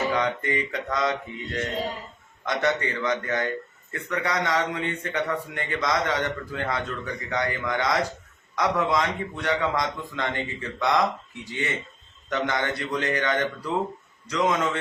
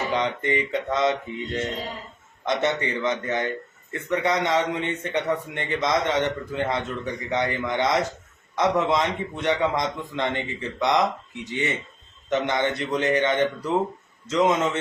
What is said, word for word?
गाते कथा की जय। अतः तेरहवां अध्याय। इस प्रकार नारद मुनि से कथा सुनने के बाद राजा पृथु ने हाथ जोड़ करके कहा, हे महाराज, अब भगवान की पूजा का महत्व सुनाने की कृपा कीजिए। तब नारद जी बोले, हे राजा पृथु, जो मनोविद